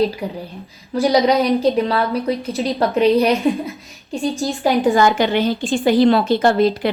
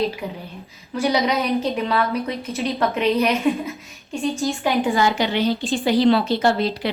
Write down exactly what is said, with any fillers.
Wait कर रहे हैं। मुझे लग रहा है इनके दिमाग में कोई खिचड़ी पक रही है किसी चीज़ का इंतज़ार कर रहे हैं, किसी सही मौके का वेट कर